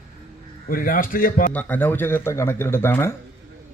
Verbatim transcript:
ഒരു രാഷ്ട്രീയ അനൗചകത്വം കണക്കിലെടുത്താണ്